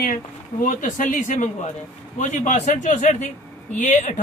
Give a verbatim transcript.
वो तसल्ली से मंगवा रहे हैं। वो जी बासठ चौसठ थी, ये